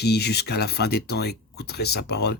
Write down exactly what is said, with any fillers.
qui jusqu'à la fin des temps écouterait sa parole